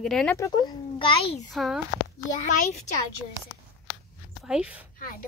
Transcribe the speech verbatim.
रहना प्रकुल गाइस। हाँ ये फाइव चार्जर्स है। फाइव? हाँ